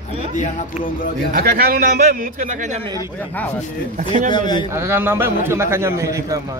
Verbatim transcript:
Aka kantu nambaye mu mutwe n'akanyamerika. Aka kantu nambaye mu mutwe n'akanyamerika man.